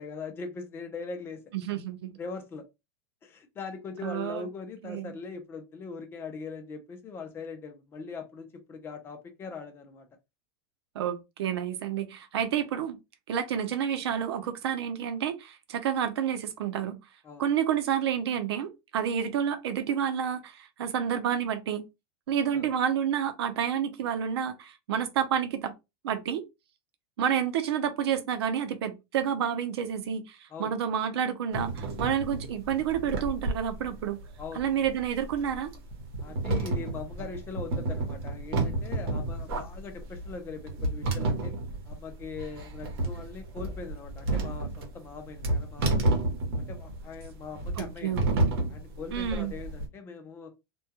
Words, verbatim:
కదా! అని చెప్పేసి నేను డైలాగులేసా రివర్స్‌లో. దానికి కొంచెం వాళ్ళు నవ్వుకొని త ఓకే. సర్లే ఇప్పుడొద్దులే ఊరికే అడిగారు అని చెప్పేసి వాళ్ళు సైలెంట్ అయిపోయారు. మళ్ళీ అప్పటి నుంచి ఇప్పటికి ఆ టాపిక్కే రాలేదనమాట. ఓకే. నైస్ అండి. అయితే ఇప్పుడు ఇలా చిన్న చిన్న విషయాలు ఒక్కొక్కసారి ఏంటి అంటే చక్కగా అర్థం చేసేసుకుంటారు. అవును. కొన్ని కొన్ని సార్లు ఏంటి అంటే అది ఎదుటోళ్ళ ఎదుటి వాళ్ళ ఆహ్, సందర్భాన్ని బట్టి లేదు అంటే ఆ! వాళ్ళున్న ఆ టయానికి వాళ్ళున్న మనస్తాపానికి తప్ బట్టి మనం ఎంత చిన్న తప్పు చేసినా గానీ అది పెద్దగా భావించేసేసి అవును. మనతో మాట్లాడకుండా మనల్ని కొంచెం ఇబ్బంది కూడా పెడుతూ ఉంటారు కదా! అప్పుడప్పుడు. అవును. అలా మీరేదైనా ఎదుర్కొన్నారా? అంటే ఇది మా అమ్మగారి విషయంలో అవుతదనమాట. ఏంటంటే ఆమె బాగా డిప్రెషన్‌లోకెళ్ళిపోయింది కొన్ని విషయాలు. అంటే ఆమెకి నచ్చిన వాళ్ళని కోల్పోయిందనమాట. అంటే మా సొంత మామయ్యని, మేనమామని. అంటే మా ఆయ మా అమ్మకి ఓకే. అన్నయ్య. ఓకే. ఆయన్ని కోల్పోయిన హ్మ్. తర్వాత ఏమైందంటే మేము